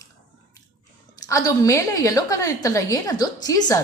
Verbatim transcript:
ಅದು ಮೇಲೆ yellow colour ಇತ್ತಲ್ಲ, ಏನದು? ಚೀಸ್?